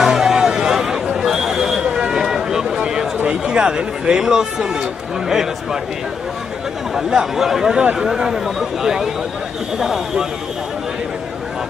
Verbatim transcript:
చెయ్యి కాదండి, ఫ్రేమ్ లో వస్తుంది మళ్ళీ